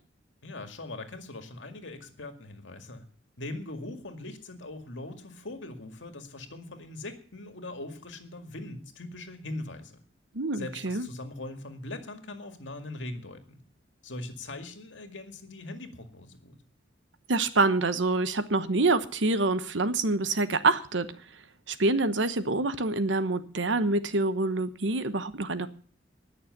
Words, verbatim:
Ja, schau mal, da kennst du doch schon einige Expertenhinweise. Neben Geruch und Licht sind auch laute Vogelrufe, das Verstummen von Insekten oder auffrischender Wind typische Hinweise. Hm, Selbst okay. das Zusammenrollen von Blättern kann auf nahenden Regen deuten. Solche Zeichen ergänzen die Handyprognose gut. Ja, spannend. Also ich habe noch nie auf Tiere und Pflanzen bisher geachtet. Spielen denn solche Beobachtungen in der modernen Meteorologie überhaupt noch eine Rolle?